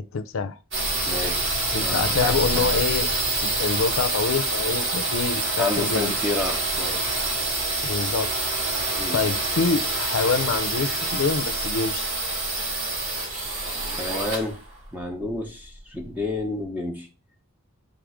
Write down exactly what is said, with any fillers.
التمساح. عشان بقول له ايه البوكا طويل ايه في عنده اسنان كتيرة بالظبط. طيب في حيوان ما عندوش رجلين بس بيمشي. حيوان ما عندوش رجلين وبيمشي.